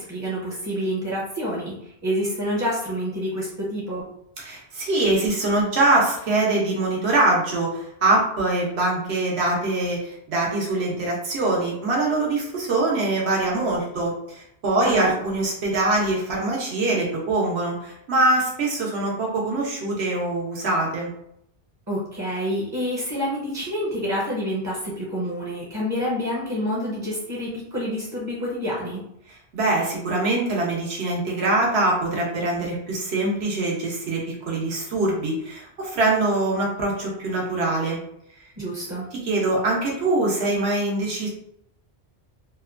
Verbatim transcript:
spiegano possibili interazioni. Esistono già strumenti di questo tipo? Sì, esistono già schede di monitoraggio, app e banche date- dati sulle interazioni, ma la loro diffusione varia molto. Poi alcuni ospedali e farmacie le propongono, ma spesso sono poco conosciute o usate. Ok, e se la medicina integrata diventasse più comune, cambierebbe anche il modo di gestire i piccoli disturbi quotidiani? Beh, sicuramente la medicina integrata potrebbe rendere più semplice gestire piccoli disturbi, offrendo un approccio più naturale. Giusto. Ti chiedo, anche tu sei mai indeci-